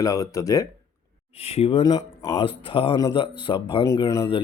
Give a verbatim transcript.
ಾಗುತ್ತದೆ. ಶಿವನ ಆಸ್ಥಾನದ ಸಭಾಂಗಣದಲ್ಲಿ